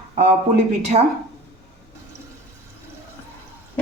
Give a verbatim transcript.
পুলি পিঠা।